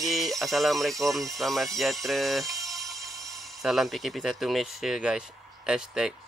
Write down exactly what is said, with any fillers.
Assalamualaikum, selamat sejahtera. Salam P K P satu Malaysia guys. Hashtag